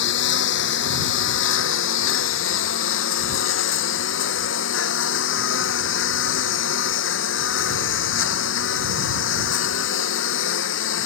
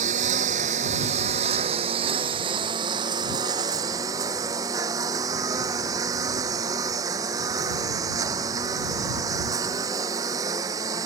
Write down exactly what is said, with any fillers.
(no speech)